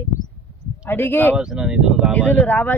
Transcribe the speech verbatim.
అడిగి నిధులు రావాలి